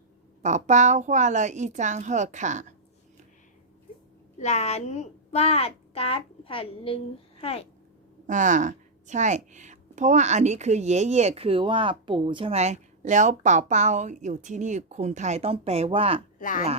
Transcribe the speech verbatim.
宝宝画了一张贺卡หลานวาดการ์ดแผ่นหนึ่งให้อ่าใช่เพราะว่าอันนี้คือเย่เย่คือว่าปู่ใช่ไหมแล้วเป่าเป่าอยู่ที่นี่คนไทยต้องแปลว่าหลาน